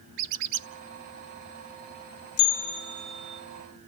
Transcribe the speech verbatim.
(no speech)